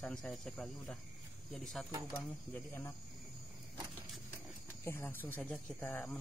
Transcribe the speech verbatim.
Dan saya cek lagi udah jadi satu lubangnya, jadi enak. Oke, langsung saja kita